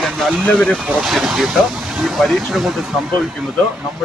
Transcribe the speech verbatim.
നല്ലവരെ പുറത്തിരുത്തിയിട്ട് ഈ പരീക്ഷണം കൊണ്ട് സംഭവിക്കുന്നത് നമ്മൾ